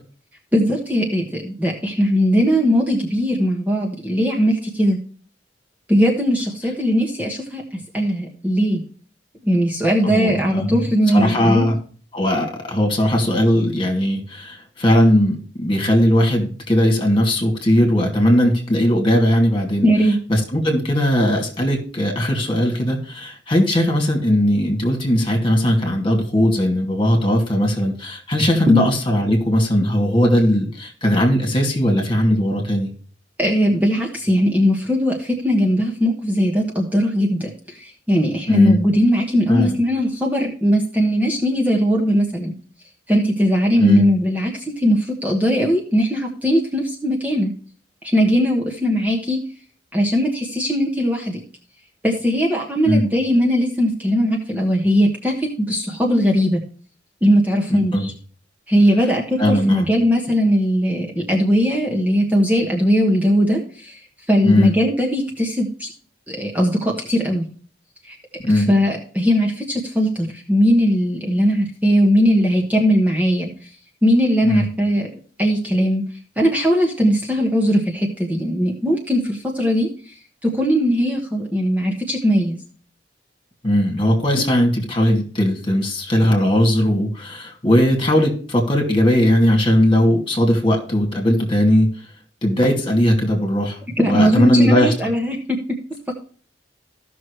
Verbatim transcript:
بالضبط ي د ده إحنا عندنا ماضي كبير مع بعض، ليه عملتِ كده؟ بجد من الشخصيات اللي نفسي أشوفها أسألها ليه؟ يعني السؤال ده هو على طول في دماغي، بصراحة ليه؟ هو هو بصراحة سؤال يعني فعلًا بيخلّي الواحد كده يسأل نفسه كتير، وأتمنى أنتِ تلاقي له إجابة يعني بعدين. يا ريت. بس ممكن كده أسألِك آخر سؤال كده، هل أنتِ شايفة مثلًا إن أنتِ قُلتِ إن ساعتها مثلًا كان عندها ضغوط زي إن باباها توفى مثلًا، هل شايفة إن ده إمم. أثّر عليكم مثلًا هو هو ده ال كان العامل الأساسي والّا في عامل وراه تاني؟ آآ بالعكس، يعني المفروض وقفتنا جنبها في موقف زي ده تقدّرها جدًا، يعني إحنا إمم، موجودين معاكِ من أول ما فعلًا. سمعنا الخبر، ما استنيناش نيجي زي الغُرب مثلًا، فأنتِ تزعلي إمم. مننا، بالعكس أنتِ المفروض تقدّري أوي إن إحنا حاطينِك في نفس المكانة، إحنا جينا ووقفنا معاكِ علشان ما تحسيش إن أنتِ لوحدِك، بس هي بقى عملت إمم. زي ما أنا لسه متكلمة معاك في الأول، هي اكتفت بالصحاب الغريبة اللي ما تعرفهمش، هي بدأت تدخل فعلًا في معاكِ. مجال مثلًا ال الأدوية اللي هي توزيع الأدوية والجو ده، إمم. فالمجال ده بيكتسب ش آآ أصدقاء كتير أوي، إمم. فهي ما عرفتش تفلتر مين ال اللي أنا عارفاه ومين اللي هيكمّل معايا، مين اللي أنا إمم. عارفاه أي كلام، فأنا باحاول ألتمس لها العذر في الحتّة دي، إن ممكن في الفترة دي تكون إن هي خ يعني ما عرفتش تميّز. إمم، هو كويس فعلًا إن أنتِ بتحاولي تل تمثّلي لها العذر و وتحاولي تفكّري بإيجابية يعني عشان لو صادف وقت واتقابلتوا تاني، تبدئي تسأليها كده بالراحة، لأ ما وأتمنى أظنش إن إن ده أنا يحصل. هاسألها. صح.